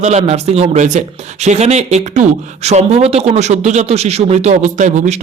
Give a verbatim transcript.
হাসপাতাল আর নার্সিংহোম রয়েছে, সেখানে একটু সম্ভবত কোনো সদ্যজাত শিশু মৃত অবস্থায় ভূমিষ্ঠ